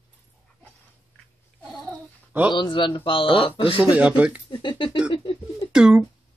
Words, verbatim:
Oh, one's about to fall oh, off. This will be epic. Doop.